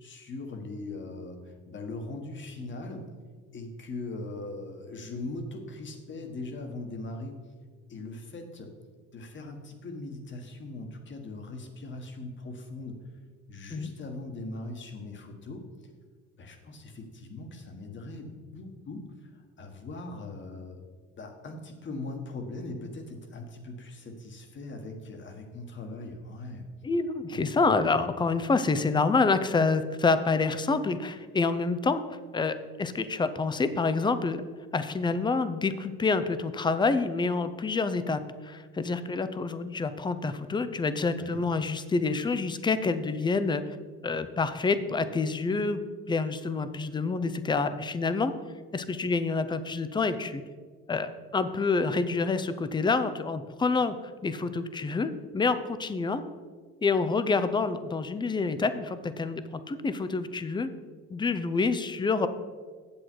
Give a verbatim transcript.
sur les, heu, bah, le rendu final et que, heu, je m'auto-crispais déjà avant de démarrer et le fait de faire un petit peu de méditation, ou en tout cas de respiration profonde Mmh. juste avant de démarrer sur mes photos, bah, je pense effectivement que ça m'aiderait beaucoup à avoir, heu, bah, un petit peu moins de problèmes et peut-être être un petit peu plus satisfait avec, avec mon travail. Ouais. Oui, non, c'est ça, alors encore une fois, c'est c'est normal, hein, que ça ça a pas l'air simple et en même temps, heu, est-ce que tu as pensé, par exemple, à finalement découper un peu ton travail, mais en plusieurs étapes? C'est-à-dire que là, toi, aujourd'hui, tu vas prendre ta photo, tu vas directement ajuster les choses jusqu'à qu'elles deviennent, heu, parfaites à tes yeux, plaire justement à plus de monde et cetera. Et finalement, est-ce que tu gagnerais pas plus de temps et tu, heu, un peu réduirais ce côté-là en te en prenant les photos que tu veux, mais en continuant et en regardant dans une deuxième étape, une fois que tu as terminé de prendre toutes les photos que tu veux, de jouer sur